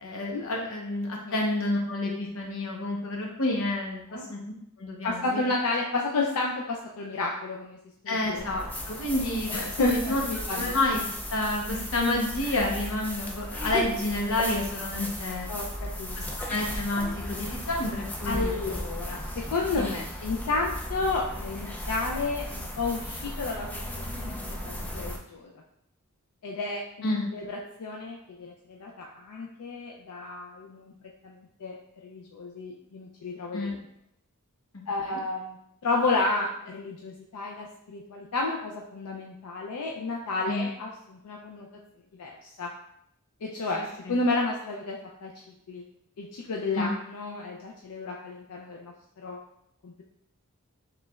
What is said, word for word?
Ehm, al ehm, attendono l'Epifania o comunque per alcuni è Eh. passa un po' un secondo piano, Passato il quindi Natale passato il santo è passato il miracolo, come si suol dire. Esatto, quindi speriamo che come mai questa questa magia rimanga co aleggi nell'aria solamente Ho capito. questo mese magico di dicembre e poi Allora, secondo me intanto nel Natale sto uscito dalla religiosa ed è una Mh. celebrazione che viene celebrata anche da non prettamente religiosi, io mi ci ritrovo Mh. dentro. Okay. Uhm, trovo la religiosità e la spiritualità una cosa fondamentale, il Natale Mh. ha assunto una connotazione diversa, e cioè Sì. secondo me la nostra vita è fatta a cicli. Il ciclo Mh. dell'anno è già celebrato all'interno del nostro comp